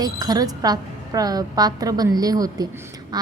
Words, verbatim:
खरंच प्रा प्रा पात्र बनले होते.